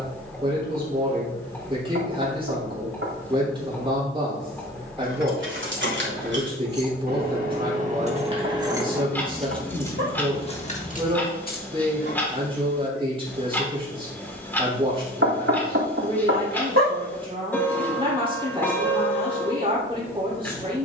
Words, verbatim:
When it was morning, the king and his uncle went to the hammam bath and washed, after which they gave both them drank wine, and the servants set food before them, whereof they and Jola ate their sufficiency, and washed their hands. I really like you, Lord Bergeron, and I must confess that among us we are putting forth a strange